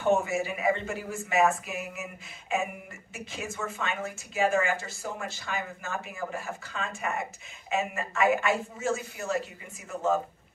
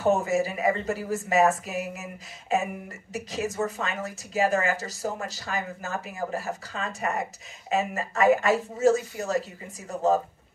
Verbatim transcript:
COVID and everybody was masking and, and the kids were finally together after so much time of not being able to have contact. And I, I really feel like you can see the love